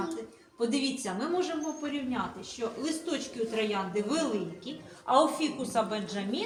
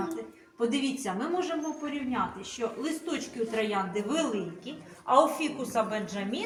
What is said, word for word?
Подивіться, ми можемо порівняти, що листочки у троянди великі, а у фікуса бенджамін